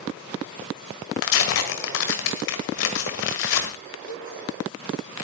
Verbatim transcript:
(no speech)